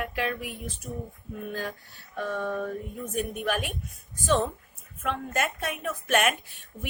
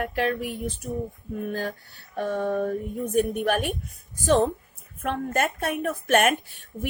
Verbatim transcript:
we used to um, uh, use in Diwali. So from that kind of plant we